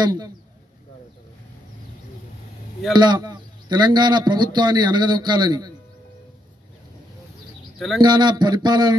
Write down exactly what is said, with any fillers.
ఇలా తెలంగాణ ప్రభుత్వాన్ని అనగదొక్కాలని తెలంగాణ పరిపాలన